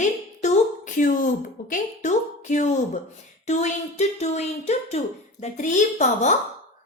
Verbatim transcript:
two cube. Okay, two cube. two into two into two. The three power